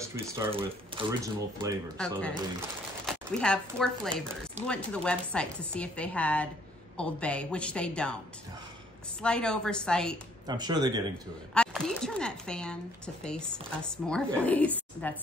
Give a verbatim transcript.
We start with original flavors. Okay. So that we... we have four flavors. We went to the website to see if they had Old Bay, which they don't. Slight oversight. I'm sure they're getting to it. Uh, can you turn that fan to face us more, please? Yeah. That's